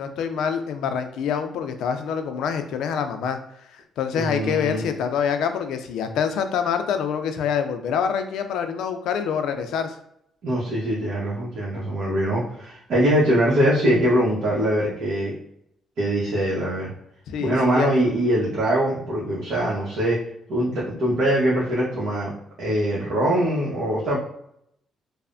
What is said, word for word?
no estoy mal, en Barranquilla aún porque estaba haciéndole como unas gestiones a la mamá. Entonces hay que ver si Mm, está todavía acá, porque si ya está en Santa Marta, no creo que se vaya a devolver a Barranquilla para venirnos a buscar y luego regresarse. no, sí, sí, tienes razón, tienes razón. Bueno, primero hay que gestionarse eso y hay que preguntarle a ver qué, qué dice él, a ver. Sí, Bueno, sí, mano, y, ya. y el trago, porque, o sea, no sé, ¿tú, tú en playa qué prefieres tomar? Eh, ¿ron o, o sea,